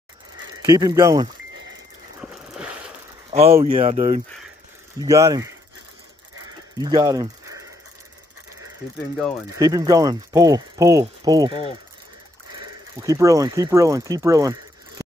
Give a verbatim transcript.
Keep him going. Oh, yeah, dude. You got him. You got him. Keep him going. Keep him going. Pull, pull, pull. Pull. Well, keep reeling, keep reeling, keep reeling.